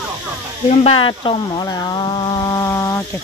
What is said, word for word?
Đương ba trong mỏ là